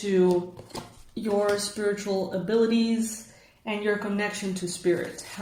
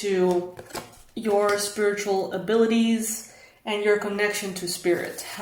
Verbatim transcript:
to your spiritual abilities and your connection to spirit.